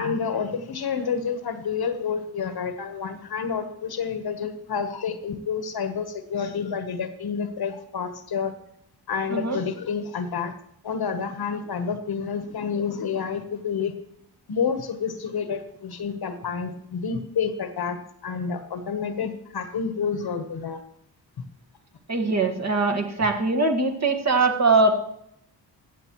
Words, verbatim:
And the artificial intelligence had dual role here, right? On one hand, artificial intelligence helps to improve cyber security by detecting the threats faster and Mm-hmm. predicting attacks. On the other hand, cyber criminals can use A I to create more sophisticated phishing campaigns, deepfake attacks, and automated hacking tools also there. Yes, uh, exactly. You know, deepfakes are uh,